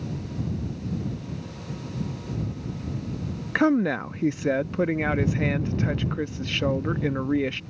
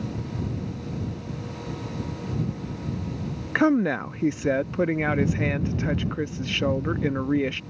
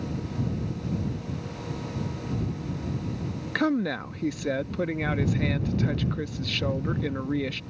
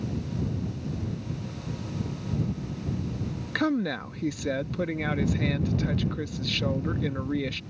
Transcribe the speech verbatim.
Come now, he said, putting out his hand to touch Chris's shoulder in a reassuring